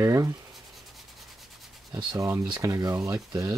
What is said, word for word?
Here. So I'm just gonna go like this.